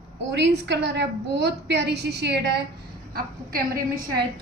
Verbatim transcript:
orange colour है, बहुत प्यारी सी शेड है, आपको कैमरे में शायद